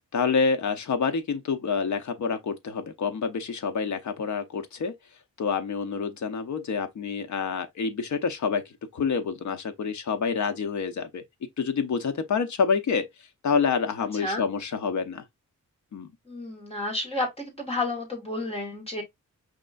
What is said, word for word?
তাহলে আ সবারই কিন্তু আ লেখাপড়া করতে হবে। কম বা বেশি সবাই লেখাপড়া করছে। তো আমি অনুরোধ জানাবো যে আপনি আ এই বিষয়টা সবাইকে একটু খুলে বলুন। আশা করি সবাই রাজি হয়ে যাবে। একটু যদি বোঝাতে পারেন সবাইকে, তাহলে আর আহামরি আচ্ছা। সমস্যা হবে না। হুম। উম না আসলে আপনি কিন্তু ভালো মতো বললেন যে